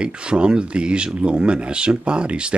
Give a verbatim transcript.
from these luminescent bodies.